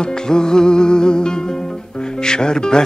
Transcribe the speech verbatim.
Şerbet